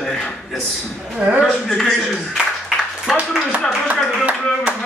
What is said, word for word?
Yes. Congratulations.